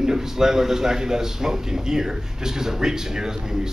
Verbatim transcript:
You know, because the landlord doesn't actually let us smoke in here. Just because it reeks in here doesn't mean we